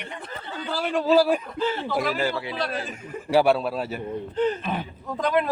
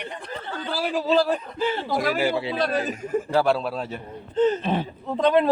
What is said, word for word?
Ultraman mau pulang. Oke deh pakai ini. Enggak bareng-bareng aja. Ultraman